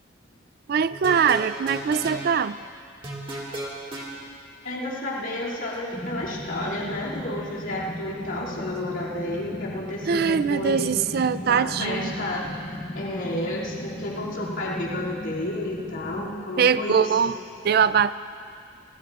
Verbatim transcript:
Oi, Clara, como é que você tá? Querendo saber, ansiosa aqui pela história, né, do José Arthur e tal, seu namorado aí, que aconteceu Ai, meu Deus do recentemente, céu, a tadinho. festa, é, antes que encontrou o pai bêbado dele e tal. Como foi isso? Pegou, deu a